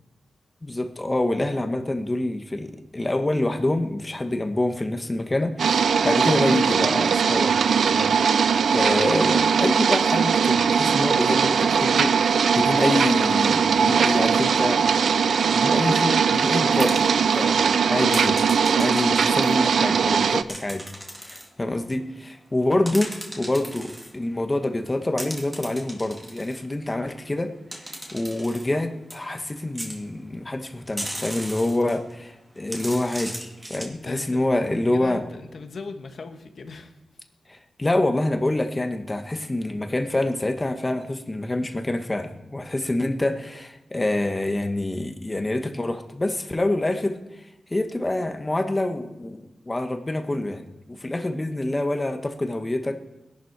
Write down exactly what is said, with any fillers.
بالظبط اه. والاهل عامه دول في ال- الاول لوحدهم، مفيش حد جنبهم في نفس المكانه. بعد كده بقى يجي بقى اصحابك، تمام. آه، اي بقى حد تحس ان هو بيحبك وبتحبه بدون اي بدون اي عارف انت، بدون اي شيء، بدون مقابل. انت عادي كده، عادي، مش مستني منك حاجه، هو بيحبك عادي. فاهم قصدي؟ وبرده وبرده الموضوع ده بيترتب عليهم، بيترتب عليهم برضه. يعني افرض انت عملت كده ورجعت حسيت ان محدش مهتم، فاهم؟ اللي هو اللي هو عادي، فاهم؟ تحس ان انت هو انت اللي كده انت هو انت بتزود مخاوفي كده. لا والله انا بقول لك، يعني انت هتحس ان المكان فعلا ساعتها، فعلا هتحس ان المكان مش مكانك فعلا، وهتحس ان انت آه يعني يعني يا ريتك ما رحت. بس في الاول والاخر هي بتبقى معادلة و... وعلى ربنا كله يعني. وفي الاخر باذن الله ولا تفقد هويتك